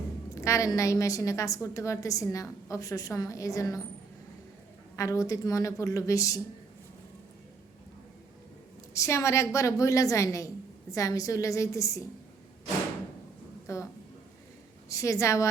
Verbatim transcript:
Current নাই, মেশিনে কাজ করতে পারতেছি না অবসর সময়, এই জন্য আর অতীত মনে পড়লো বেশি। সে আমার একবারও বইলা যায় নাই যে আমি চলে যাইতেছি, তো সে যাওয়া